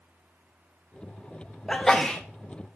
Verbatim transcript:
(no speech)